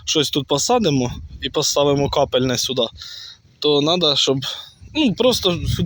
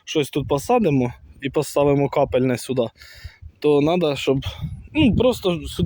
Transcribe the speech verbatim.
щось тут посадимо і поставимо капельне сюди, то треба, щоб ну, просто